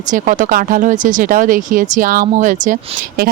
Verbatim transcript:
কত কাঁঠাল হয়েছে সেটাও দেখিয়েছি, আমও হয়েছে। এখানে